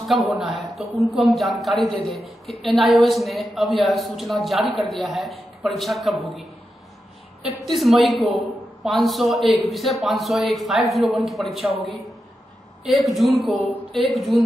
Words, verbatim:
कब होना है, तो उनको हम जानकारी दे दें कि एन आई ओ एस ने अब यह सूचना जारी कर दिया है कि परीक्षा कब होगी। इकतीस मई को पाँच सौ एक विषय पाँच सौ एक पाँच सौ एक की परीक्षा होगी। एक जून को एक जून